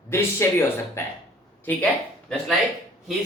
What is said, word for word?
दृश्य भी हो सकता है, ठीक है, जस्ट लाइक ही